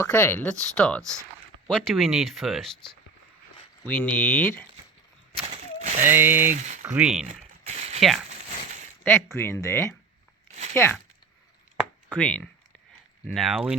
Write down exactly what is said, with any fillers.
Okay, let's start. What do we need first? We need a green. Here. That green there. Here. Green. Now we